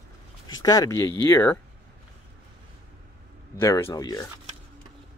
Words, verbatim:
There's got to be a year. There is no year.